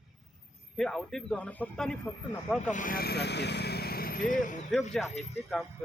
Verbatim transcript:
हे औद्योगिक धोरणं फक्त आणि फक्त नफा कमवण्यासाठी हे उद्योग जे आहेत ते काम